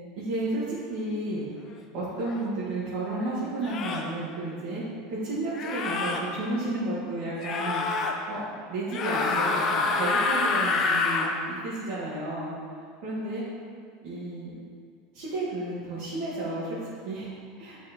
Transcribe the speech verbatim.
이게 솔직히 어떤 분들은 결혼하시고 나면은 또 이제 그 침략적으로 가서 주무시는 것도 약간 어 내 집이 아니라 약간 거북하다는 분들이 있으시잖아요. 그런데 이 시댁은 더 심해져 솔직히.